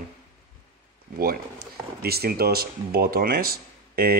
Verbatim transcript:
Bueno, distintos botones. Eh,